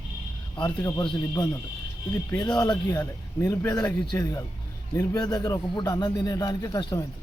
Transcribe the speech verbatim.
ఆర్థిక పరిస్థితులు ఇబ్బంది ఉంటుంది. ఇది పేదవాళ్ళకి ఇవ్వాలి, నిరుపేదలకు ఇచ్చేది కాదు. నిరుపేద దగ్గర ఒక పూట అన్నం తినేయడానికే కష్టమవుతుంది.